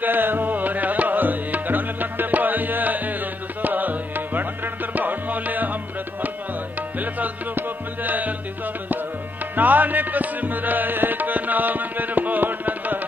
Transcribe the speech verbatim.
के हो रहाई करम करते पाए रुद साई वण तृण दरबार मोले अमृत मल पाए मिल सतगुरु को पंजे लती सब नानक सिमरै एक नाम फिर